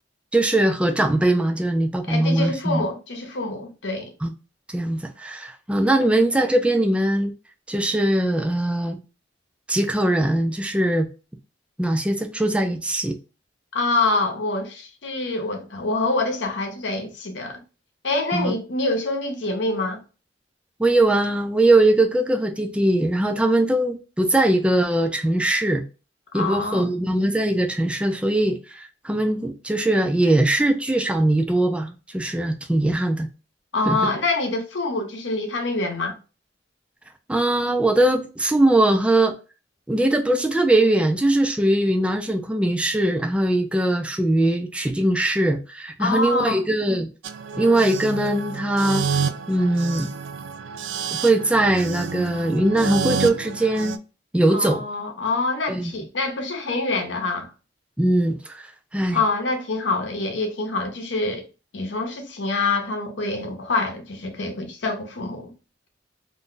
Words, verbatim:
就是和长辈吗？就是你爸爸哎，对，就妈妈是吗？是父母，就是父母，对。这样子。啊，那你们在这边，你们就是呃几口人，就是哪些在住在一起？啊，我是我，我和我的小孩住在一起的。哎，那啊，你你有兄弟姐妹吗？我有啊，我有一个哥哥和弟弟，然后他们都不在一个城市，也不和哦我妈在一个城市，所以他们就是也是聚少离多吧，就是挺遗憾的。哦，那你的父母就是离他们远吗？啊，我的父母和离得不是特别远，就是属于云南省昆明市，然后一个属于曲靖市，然后另外一个哦另外一个呢，他嗯会在那个云南和贵州之间游走。哦哦，那对，挺那不是很远的哈。嗯，哎，哦，那挺好的，也也挺好的，就是有什么事情啊，他们会很快的，就是可以回去照顾父母。